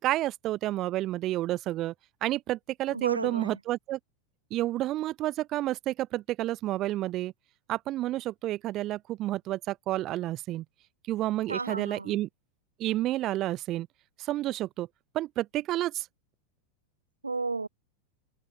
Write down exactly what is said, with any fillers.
काय असतं हो त्या मोबाईलमध्ये एवढं सगळं? आणि प्रत्येकालाच एवढं बरोबर. महत्त्वाचं एवढं महत्त्वाचं काम असतंय का प्रत्येकालाच मोबाईलमध्ये? आपण म्हणू शकतो एखाद्याला खूप महत्त्वाचा कॉल आला असेल किंवा मग हां, हां, एखाद्याला हां. ई ईमेल आला असेल, समजू शकतो. पण प्रत्येकालाच? हो.